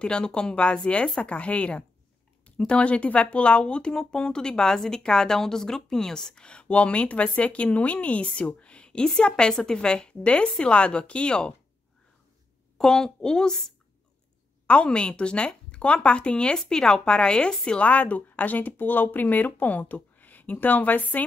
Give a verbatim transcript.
tirando como base essa carreira, então a gente vai pular o último ponto de base de cada um dos grupinhos. O aumento vai ser aqui no início. E se a peça tiver desse lado aqui, ó, com os aumentos, né? Com a parte em espiral para esse lado, a gente pula o primeiro ponto. Então, vai sempre